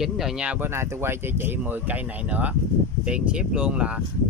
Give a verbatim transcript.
Chín rồi nha, bữa nay tôi quay cho chị mười cây này nữa, tiền ship luôn là